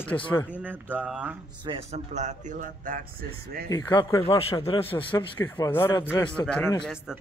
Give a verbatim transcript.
Sve godine, da, sve sam platila, takse, sve. I kako je vaša adresa? Srpskih Vladara dvesta trinaest?